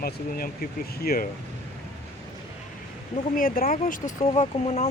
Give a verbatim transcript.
Macedonian people here. Много ми е драго што со ова комунална